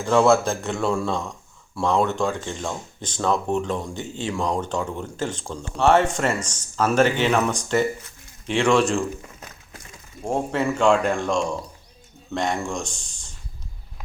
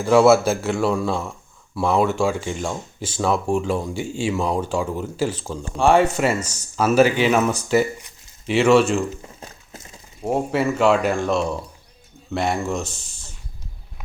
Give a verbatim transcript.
హైదరాబాద్ దగ్గరలో ఉన్న మామిడి తోటకి వెళ్ళాం. ఇస్నాపూర్లో ఉంది. ఈ మామిడి తోట గురించి తెలుసుకుందాం. హాయ్ ఫ్రెండ్స్, అందరికీ నమస్తే. ఈరోజు ఓపెన్ గార్డెన్లో మ్యాంగోస్